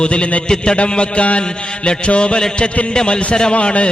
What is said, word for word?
ഇതിൽ നെറ്റിത്തടം വെക്കാൻ ലക്ഷോപലക്ഷത്തിന്റെ മത്സരമാണ്.